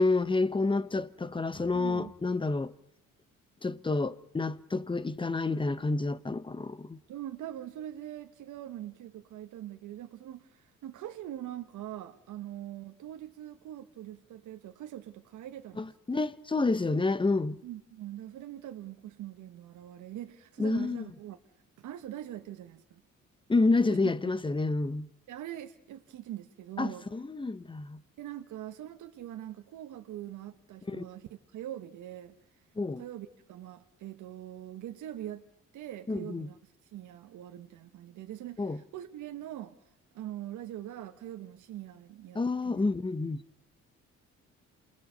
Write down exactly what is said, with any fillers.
うん、変更なっちゃったから、その、なんだろう、ちょっと納得いかないみたいな感じだったのかな。うん、多分それで違うのに急遽変えたんだけど、なんかその、なんか歌詞もなんか、あの、当日、紅白当日歌ったやつは歌詞をちょっと変えてたんであ、すよ。ね、そうですよね。うん。うん、うん、だからそれも多分星野源の表れで、そうだから私なんかなほら、あの人ラジオやってるじゃないですか。うん、ラジオでやってますよね。うん。で、あれよく聞いてるんですけあ、そど、うなんだ。で、なんかその時はなんか紅白のあった日はひ火曜日で、火おう。曜日っていうかまあ、えっと、月曜日やってうんうん。火曜日の深夜終わるみたいな感じで、で、それ、おう。星野源の、あのラジオが火曜日の深夜にやああ、ってて、うんうんうん。